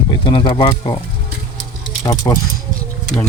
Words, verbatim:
ito na tabako, tapos